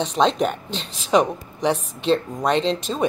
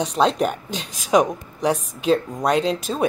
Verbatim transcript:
just like that. So let's get right into it.